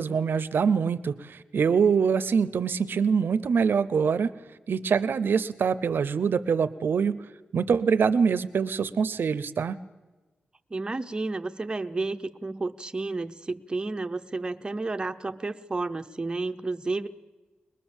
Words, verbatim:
vão me ajudar muito. Eu, assim, estou me sentindo muito melhor agora e te agradeço, tá, pela ajuda, pelo apoio. Muito obrigado mesmo pelos seus conselhos, tá? Imagina, você vai ver que com rotina, disciplina, você vai até melhorar a tua performance, né, inclusive